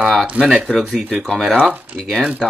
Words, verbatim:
Tehát menetrögzítő kamera, igen, tehát